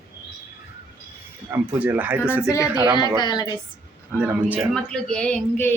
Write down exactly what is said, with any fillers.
ಪೂಜೆ ಎಲ್ಲ ಆಯ್ತು. ಸದ್ಯಕ್ಕೆ ಆರಾಮಾಗಿ ಒಂದಿನ ಮುಂಚೆ ಹೆಣ್ಮಕ್ಳಿಗೆ ಹೆಂಗೆ